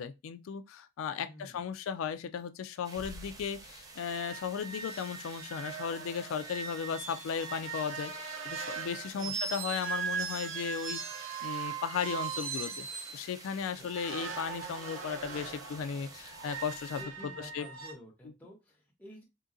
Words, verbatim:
যায়। কিন্তু আ একটা হুম। সমস্যা হয় সেটা হচ্ছে শহরের দিকে অ্যা শহরের দিকেও তেমন সমস্যা হয় না। শহরের দিকে সরকারিভাবে বা সাপ্লাই এর পানি পাওয়া যায়। কিন্তু স বেশি হুম। সমস্যাটা হয় আমার মনে হয় যে ওই উম পাহাড়ি অঞ্চলগুলোতে। তো সেখানে আসলে এই পানি সংগ্রহ করাটা বেশ একটুখানি অ্যা কষ্টসাপেক্ষ। তো জটিল সে ব্যাপার হয়ে ওঠে। তো এই